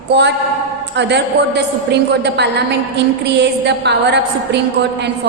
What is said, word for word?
court, other court, the Supreme Court, the Parliament increase the power of Supreme Court and